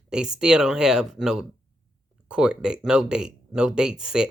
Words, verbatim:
They still don't have no court date, no date, no date set